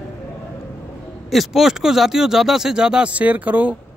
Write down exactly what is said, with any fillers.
इस पोस्ट को साथियों ज़्यादा से ज़्यादा शेयर करो।